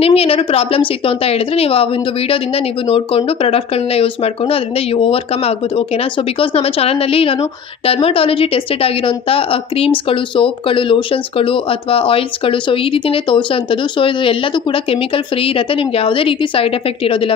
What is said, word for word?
ನಿಮಗೆ ಏನಾದರೂ ಪ್ರಾಬ್ಲಮ್ಸ್ ಇತ್ತು ಅಂತ ಹೇಳಿದ್ರೆ ನೀವು ಆ ಒಂದು ವಿಡಿಯೋದಿಂದ ನೀವು ನೋಡಿಕೊಂಡು ಪ್ರಾಡಕ್ಟ್ಗಳನ್ನ ಯೂಸ್ ಮಾಡಿಕೊಂಡು ಅದರಿಂದ ಓವರ್ಕಮ್ ಆಗ್ಬೋದು. ಓಕೆನಾ. ಸೊ ಬಿಕಾಸ್ ನಮ್ಮ ಚಾನಲ್ನಲ್ಲಿ ನಾನು ಡರ್ಮಟಾಲಜಿ ಟೆಸ್ಟೆಡ್ ಆಗಿರೋಂಥ ಕ್ರೀಮ್ಸ್ಗಳು, ಸೋಪ್ಗಳು, ಲೋಷನ್ಸ್ಗಳು ಅಥವಾ ಆಯಿಲ್ಸ್ಗಳು ಸೊ ಈ ರೀತಿಯೇ ತೋರಿಸೋಂಥದ್ದು. ಸೊ ಇದು ಎಲ್ಲದೂ ಕೂಡ ಕೆಮಿಕಲ್ ಫ್ರೀ ಇರುತ್ತೆ. ನಿಮ್ಗೆ ಯಾವುದೇ ರೀತಿ ಸೈಡ್ ಎಫೆಕ್ಟ್ ಇರೋದಿಲ್ಲ.